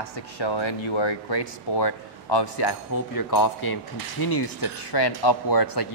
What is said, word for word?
fantastic show and you are a great sport. Obviously, I hope your golf game continues to trend upwards like